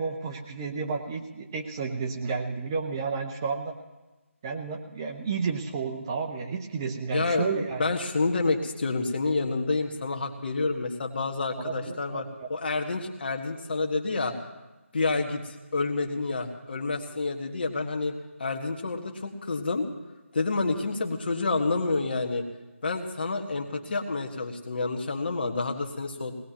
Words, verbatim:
bomboş bir şey diye bak ilk ekstra gidesim gelmedi biliyor musun? Yani hani şu anda yani, yani iyice bir soğudum, tamam mı? Yani hiç gidesim gelmedi. Ya şöyle yani. Ben şunu demek istiyorum, senin yanındayım, sana hak veriyorum. Mesela bazı arkadaşlar var. O Erdinç, Erdinç sana dedi ya bir ay git, ölmedin ya, ölmezsin ya dedi ya. Ben hani Erdinç'e orada çok kızdım. Dedim hani kimse bu çocuğu anlamıyor yani. Ben sana empati yapmaya çalıştım, yanlış anlama. Daha da seni soğuttum.